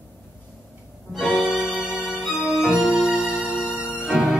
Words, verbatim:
(no speech)